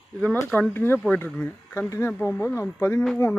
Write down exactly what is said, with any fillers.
இது மாதிரி கண்டினியூவாக போயிட்டுருக்குங்க. கண்டினியூவாக போகும்போது நம்ம பதிமூணு